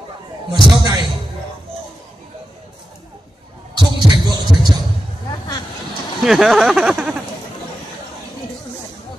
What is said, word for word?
mà sau này không thành vợ thành chồng.